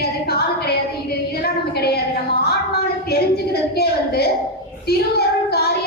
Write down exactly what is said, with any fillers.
கால் கிடையாது, இது இதெல்லாம் நம்ம கிடையாது. நம்ம ஆன்மான்னு தெரிஞ்சுக்கிறதுக்கே வந்து திருவருள் காரியம்